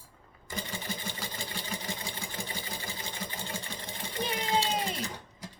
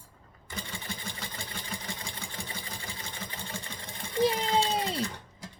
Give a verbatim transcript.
Yay!